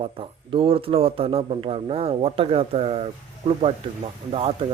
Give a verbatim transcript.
பார்த்தான். தூரத்தில் ஒருத்தன் என்ன பண்ணுறான்னா ஒட்டகத்தை குளிப்பாட்டிட்டு இருந்தான் அந்த ஆற்றுங்க